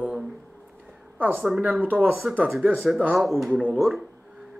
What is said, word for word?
Aslında minel mutavassıtati dese daha uygun olur.